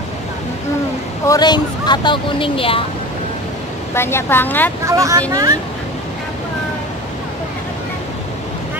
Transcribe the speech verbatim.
Hmm, orange atau kuning ya. Banyak banget di sini.